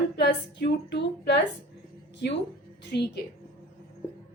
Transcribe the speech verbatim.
Plus Q two plus Q three के।